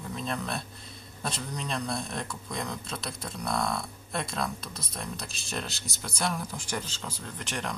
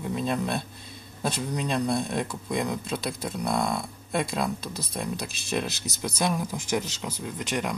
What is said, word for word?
wymieniamy, znaczy wymieniamy, kupujemy protektor na ekran, to dostajemy takie ściereczki specjalne. Tą ściereczką sobie wycieramy